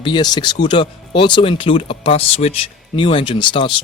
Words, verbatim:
B S six scooter also include a pass switch, new engine start